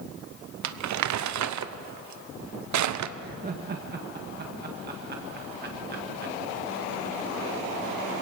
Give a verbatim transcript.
(no speech)